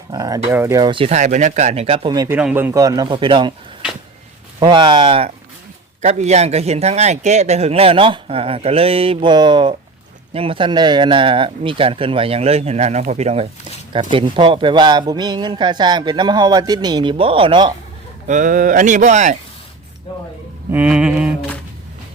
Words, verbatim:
อ่าเดี๋ยวเดี๋ยวสิถ่ายบรรยากาศให้กับพ่อแม่พี่น้องเบิ่งก่อนเนาะพ่อพี่น้องเพราะว่ากับอีกอย่างก็เห็นทั้งอ้ายแกะแต่หึงแล้วเนาะอ่าก็เลยบ่ยังบ่ทันได้อันน่ะมีการเคลื่อนไหวหยังเลยเห็นนะเนาะพ่อพี่น้องเอ้ยก็เป็นเพราะไปว่าบ่มีเงินค่าสร้างเป็นน้ำเฮาว่าติดหนี้นี่บ่เนาะเอออันนี้บ่อ้ายโดยอืม